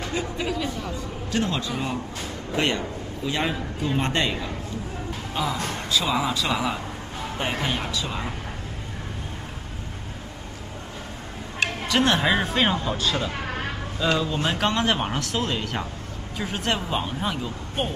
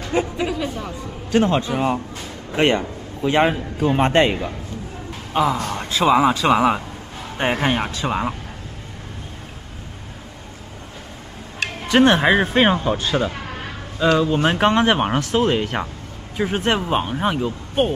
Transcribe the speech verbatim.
这个确实好吃，真的好吃啊！可以，回家给我妈带一个。啊，吃完了，吃完了，大家看一下，吃完了，真的还是非常好吃的。呃，我们刚刚在网上搜了一下，就是在网上有爆